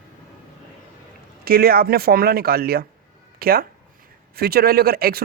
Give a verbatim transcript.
के लिए आपने फॉर्मूला निकाल लिया, क्या फ्यूचर वैल्यू अगर एक्स